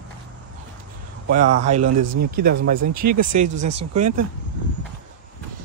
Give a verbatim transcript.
Olha a Highlanderzinha aqui, das mais antigas, seis mil duzentos e cinquenta.